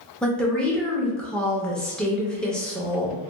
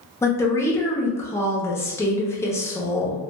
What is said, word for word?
Let the reader recall the state of his soul